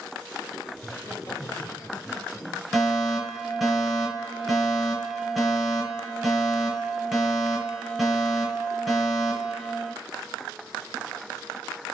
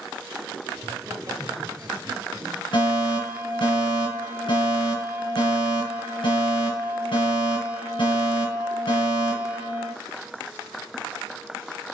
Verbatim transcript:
(no speech)